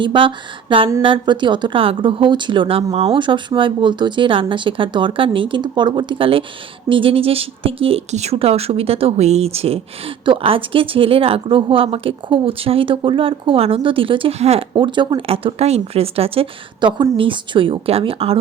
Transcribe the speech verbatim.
বা রান্নার প্রতি অতটা আগ্রহও ছিল না। মাও সবসময় বলতো যে রান্না শেখার দরকার নেই, কিন্তু পরবর্তীকালে নিজে নিজে শিখতে গিয়ে কিছুটা অসুবিধা তো হয়েইছে। তো আজকে ছেলের আগ্রহ আমাকে খুব উৎসাহিত করলো আর খুব আনন্দ দিল যে হ্যাঁ, ওর যখন এতটা ইন্টারেস্ট আছে তখন নিশ্চয়ই ওকে আমি আরও